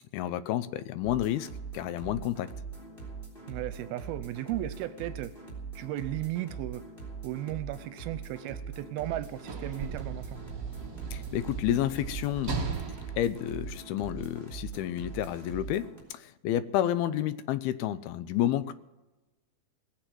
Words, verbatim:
Et en vacances, bah, il y a moins de risques car il y a moins de contact. Ouais, c'est pas faux. Mais du coup, est-ce qu'il y a peut-être, heu, tu vois, une limite au au nombre d'infections, tu vois, qui reste peut-être normal pour le système immunitaire d'un enfant? Bah, écoute, les infections aident, heu, justement le système immunitaire à se développer, mais il y a pas vraiment de limite inquiétante, hein, du moment que